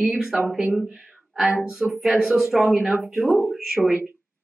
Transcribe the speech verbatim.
achieve something and so felt so strong enough to show it.